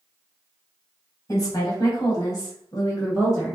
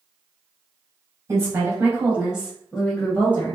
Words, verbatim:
In spite of my coldness, Louis grew bolder.